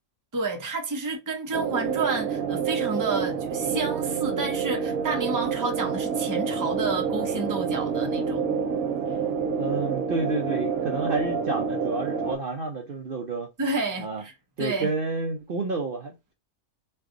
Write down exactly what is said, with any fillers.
对，它其实跟《甄嬛传》呃非常的就相似，但是《大明王朝》讲的是前朝的勾心斗角的那种。嗯，对对对，可能还是讲的主要是朝堂上的政治斗争，对啊，对，对跟宫斗还